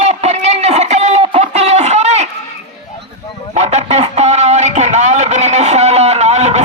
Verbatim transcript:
పన్నెండు సెకండ్లలో పూర్తి చేసుకొని మొదటి స్థానానికి నాలుగు నిమిషాల నాలుగు